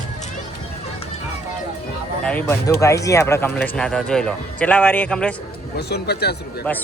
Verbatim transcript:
નવી બંદૂક આવી જઈએ આપણે કમલેશના. તો જોઈ લો કેટલા વાળી કમલેશ? બસો પચાસ રૂપિયા. બસ